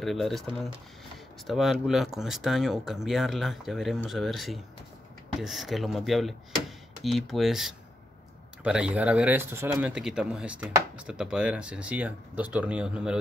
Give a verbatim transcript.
arreglar esta, esta válvula con estaño o cambiarla. Ya veremos a ver si es, que es lo más viable. Y pues para llegar a ver esto solamente quitamos este, esta tapadera sencilla, dos tornillos número